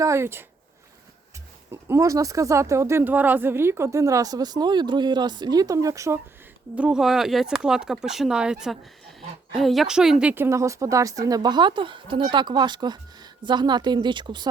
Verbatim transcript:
Гуляють, можна сказати, один-два рази в рік. Один раз весною, другий раз літом, якщо друга яйцекладка починається. Якщо індиків на господарстві небагато, то не так важко загнати індичку в садок.